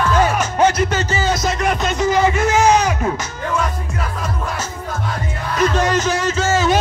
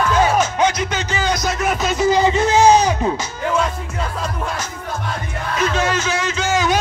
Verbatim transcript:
É, onde tem quem acha graça zoado, lado. Eu acho engraçado o racista variado. E vem, vem, vem.